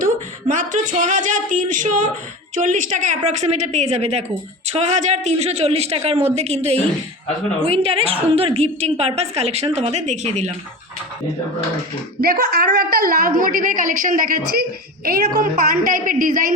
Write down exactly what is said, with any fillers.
কিন্তু মাত্র ছ হাজার তিনশো চল্লিশ টাকা অ্যাপ্রক্সিমেটে পেয়ে যাবে। দেখো ছ হাজার তিনশো চল্লিশ টাকার মধ্যে কিন্তু এই উইন্টারের সুন্দর গিফটিং পারপাস কালেকশন তোমাদের দেখিয়ে দিলাম। দেখো আরও একটা লাভ মোটিভের কালেকশন দেখাচ্ছি। এইরকম পান টাইপের ডিজাইন